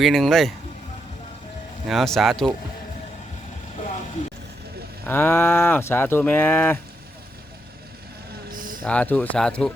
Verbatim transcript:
ปีหนึ่งเลยเอาสาธุอ้าวสาธุแม่สาธุสาธุ